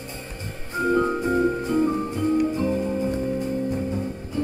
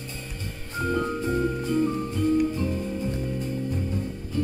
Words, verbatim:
(no speech)